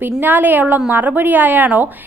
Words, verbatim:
പിന്നാലെയുള്ള മറുപടിയായാണോ